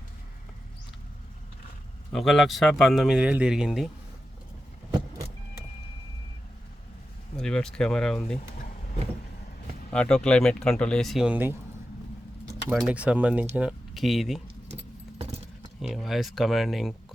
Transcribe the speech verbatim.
ఒక లక్ష పంతొమ్మిది వేలు తిరిగింది. రివర్స్ కెమెరా ఉంది, ఆటో క్లైమేట్ కంట్రోల్, ఏసీ ఉంది. బండికి సంబంధించిన కీ ఇది, వాయిస్ కమాండింగ్